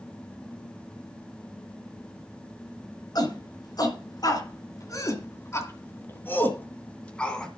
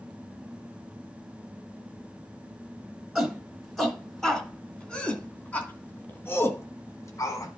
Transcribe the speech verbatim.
(no speech)